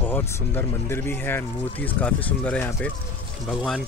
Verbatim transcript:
बहुत सुंदर मंदिर भी है, मूर्ति काफ़ी सुंदर है यहाँ पे भगवान